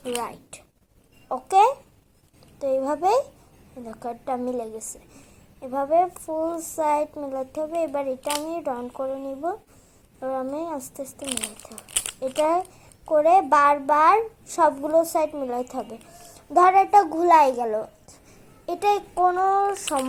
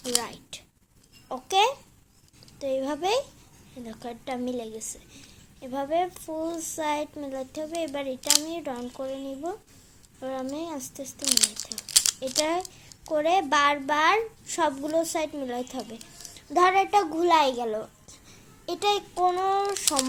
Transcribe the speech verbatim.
Right. ওকে, তো এইভাবেই দেখো একটা মিলে গেছে। এভাবে ফুল সাইড মেলাতে হবে। এবার এটা আমি রাউন্ড করে নিব, এবার আমি আস্তে আস্তে মেলাতে হবে। এটা করে বারবার সবগুলো সাইড মেলাতে হবে। ধর এটা ঘুলাই গেল, এটা কোনো